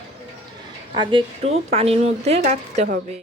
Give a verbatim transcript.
আগে একটু পানির মধ্যে রাখতে হবে।